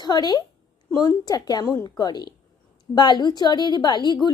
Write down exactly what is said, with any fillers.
ঠরে মনটা কেমন করে, বালুচরের বালিগুলো